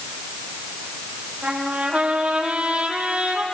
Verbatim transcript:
(no speech)